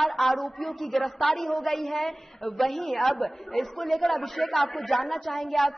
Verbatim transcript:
आरोपियों की गिरफ्तारी हो गई है। वहीं अब इसको लेकर अभिषेक आपको जानना चाहेंगे आप